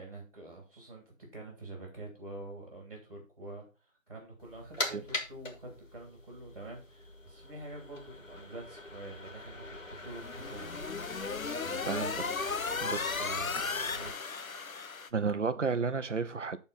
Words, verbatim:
إنك خصوصًا أنت بتتكلم في شبكات و أو network والكلام ده كله، أنا خدت network وخدت الكلام ده كله تمام، بس في حاجات برضه بتبقى advanced شوية من ناحية مثلًا الشغل. فهمتك. بُص، من الواقع اللي أنا شايفه حت